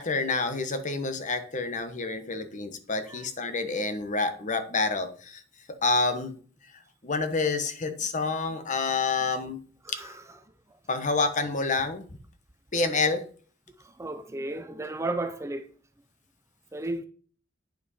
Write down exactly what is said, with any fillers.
actor now. He's a famous actor now here in Philippines, but he started in rap rap battle. Um, One of his hit song, um, Panghawakan Mo Lang, P M L. Okay, then what about Philip? Philip